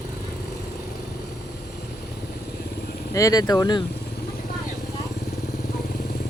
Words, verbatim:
เด้ได้ตัวหนึ่ง